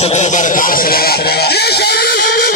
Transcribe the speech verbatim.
Sebenarnya